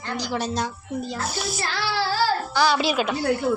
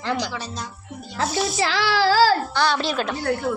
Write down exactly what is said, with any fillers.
குழந்தான் அப்படி இருக்கட்டும்.